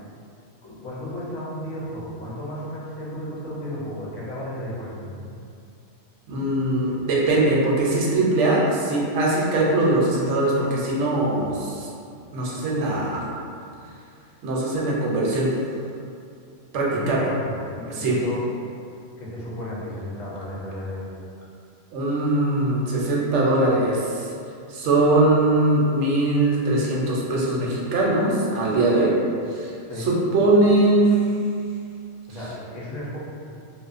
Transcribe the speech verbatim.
Quando voi siamo dietro, quanto más o menos tiempo le costó el tiempo? Porque acaban de la Mm, depende, porque si es triple A, sí hace el cálculo de los sesenta dólares, porque si nos, nos hacen la, nos hacen la conversión practicable. Sí. ¿Qué te supone aquí sesenta dólares? Mm, sesenta dólares son mil trescientos pesos mexicanos al día de hoy. Sí. Supone...